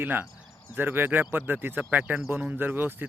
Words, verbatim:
तिला जर वेगळ्या पद्धतीचा पॅटर्न बनवून जर व्यवस्थित